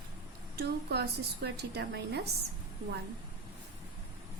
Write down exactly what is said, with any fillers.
two cos square theta minus one.